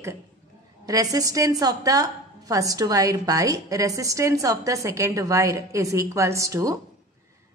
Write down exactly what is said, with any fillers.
resistance of the first wire by resistance of the second wire is equals to